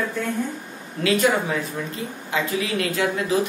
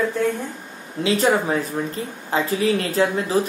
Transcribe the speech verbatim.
करते हैं nature of management की। एक्चुअली नेचर में दो